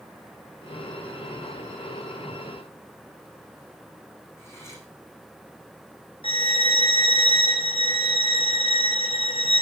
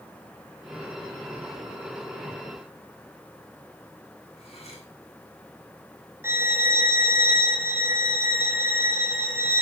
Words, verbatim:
(no speech)